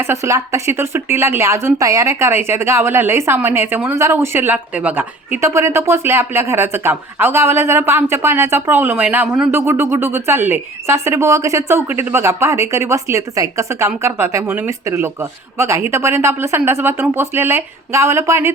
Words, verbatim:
सासूला आत्ताशी तर सुट्टी लागली, अजून तयाऱ्या करायच्या आहेत, गावाला लई सामान न्यायचं म्हणून जरा उशीर लागतोय बघा. इथंपर्यंत पोहोचलंय आपल्या घराचं काम. अहो गावाला जरा आमच्या पाण्याचा प्रॉब्लेम आहे ना, म्हणून डुगू डुगू डुगू चालले. सासरे बाबा कशा चौकटीत बघा पहारेकरी बसलेतच आहे, कसं काम करतात आहे म्हणून मिस्त्री लोक बघा. इथंपर्यंत आपलं संडास बाथरूम पोहोचलेलं आहे. गावाला पाणी